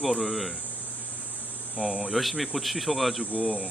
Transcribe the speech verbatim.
거를 어, 열심히 고치셔가지고